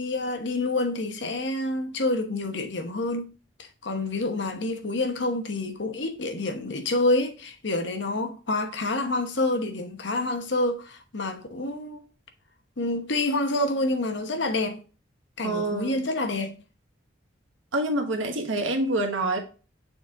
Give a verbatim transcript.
đi, ờ, đi luôn thì sẽ chơi được nhiều địa điểm hơn. Còn ví dụ mà đi Phú Yên không thì cũng ít địa điểm để chơi ấy. Vì ở đấy nó hóa khá là hoang sơ, địa điểm khá là hoang sơ, mà cũng ừ, tuy hoang sơ thôi nhưng mà nó rất là đẹp. Cảnh ở Phú Ờ, Yên rất là đẹp. ơ nhưng mà vừa nãy chị thấy em vừa nói